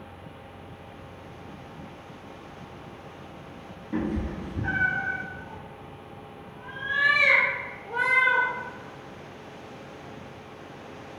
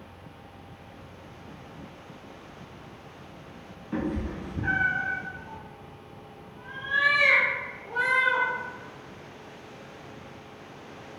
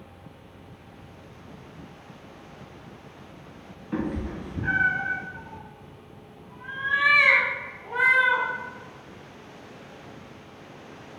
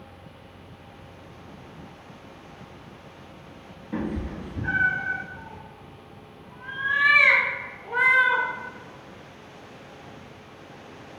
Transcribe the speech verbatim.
(no speech)